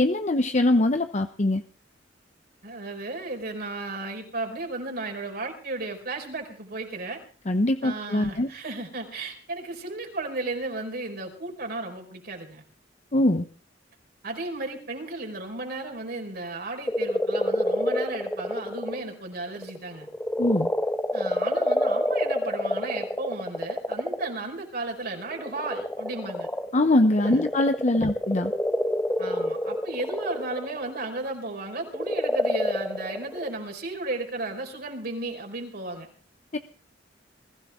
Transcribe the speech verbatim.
என்னென்ன விஷயம்லாம் முதல்ல பார்ப்பீங்க? அதாவது இது நான் இப்ப அப்படியே வந்து நான் என்னோட வாழ்க்கையுடைய ஃப்ளாஷ்பேக்குக்கு போய்க்கிறேன். ஆ கண்டிப்பா போலாங்க. எனக்கு சின்ன குழந்தையிலேருந்து வந்து இந்த கூட்டம்னா ரொம்ப பிடிக்காதுங்க. ஓ! அதே மாரி பெண்கள் இந்த ரொம்ப நேரம் வந்து இந்த ஆடை தேர்வுக்கெல்லாம் வந்து ரொம்ப நேரம் எடுப்பாங்க. அதுவுமே எனக்கு கொஞ்சம் அலர்ஜி தாங்க. ஓ! அ ஆனா வந்து அம்மா என்ன பண்ணுவாங்கன்னா, எப்பவும் வந்து அந்த அந்த காலத்துல "நாயுடு ஹால்" அப்படிம்பாங்க. ஆமாங்க. அந்த காலத்துலலாம் அப்படிதான். ஆமா. அப்ப எதுவா இருந்தாலுமே வந்து அங்க தான் போவாங்க. துணி எடுக்கிறது எது அந்த என்னது நம்ம சீருடை எடுக்கிறதா இருந்தா சுகன் பின்னி அப்படின்னு போவாங்க. சரி.